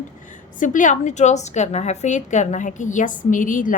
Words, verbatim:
simply आपने trust करना है, फेथ करना है कि यस मेरी